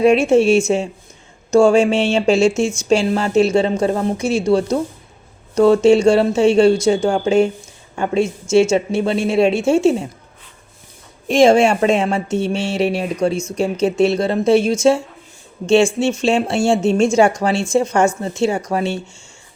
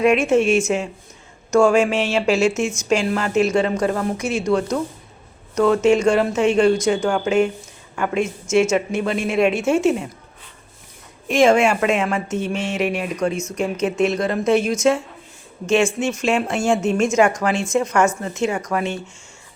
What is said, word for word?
Ready થઈ ગઈ છે। તો હવે મેં અહીંયા પહેલેથી જ પેનમાં તેલ ગરમ કરવા મૂકી દીધું હતું। તો તેલ ગરમ થઈ ગયું છે। તો આપણે આપણી જે ચટણી બનીને રેડી થઈ હતી ને એ હવે આપણે આમાં ધીમે રહીને એડ કરીશું, કેમ કે તેલ ગરમ થઈ ગયું છે। ગેસની ફ્લેમ અહીંયા ધીમી જ રાખવાની છે, ફાસ્ટ નથી રાખવાની।